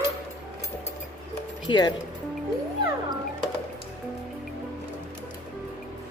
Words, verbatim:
Here.